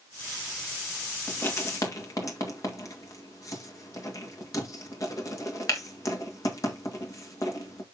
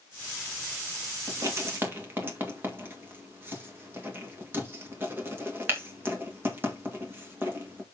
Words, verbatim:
(no speech)